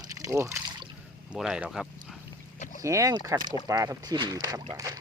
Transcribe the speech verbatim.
โอ้บ่ได้แล้วครับแห้งขัดกว่าปลาทับทิมอีกครับบ่า